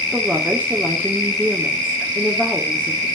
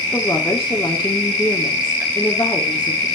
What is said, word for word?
The lovers are like endearments in the vowels of the